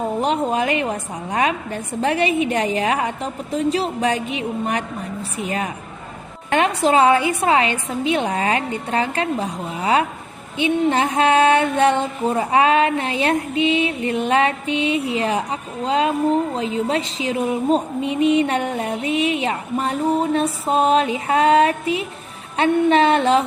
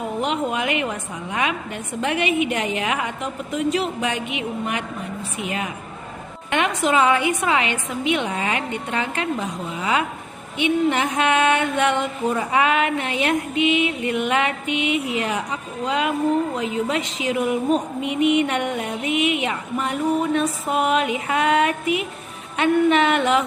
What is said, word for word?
Shallallahu Alaihi Wasallam dan sebagai hidayah atau petunjuk bagi umat manusia. Dalam surah Al-Isra ayat sembilan diterangkan bahwa Inna hadzal Qur'ana yahdi lillati hiya aqwamu wa yubasyirul mu'minina alladzi ya'maluna sholihati anna lahum